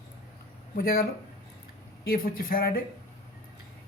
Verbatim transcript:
বোঝা গেল। এফ হচ্ছে ফ্যারাডে,